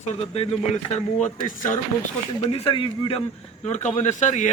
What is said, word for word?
ಸಾವಿರದ ಹದಿನೈದು ಮಳೆ ಸರ್ ಮೂವತ್ತೈದು ಸಾವಿರ ಮುಗಿಸ್ಕೊತೀನಿ ಬನ್ನಿ ಸರ್. ಈ ವಿಡಿಯೋ ನೋಡ್ಕೊಬಂದೆ ಸರ್.